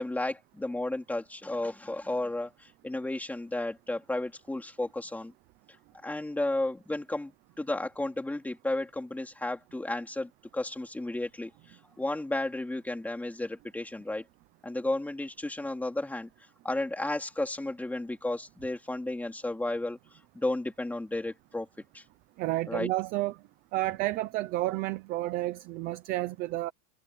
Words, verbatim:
lack the modern touch of uh, or uh, innovation that uh, private schools focus on. And uh, when come to the accountability, private companies have to answer to customers immediately. One bad review can damage their reputation, right? And the government institution, on the other hand, aren't as customer driven because their funding and survival don't depend on direct profit, Right, and right? also uh, type of the government products must has be the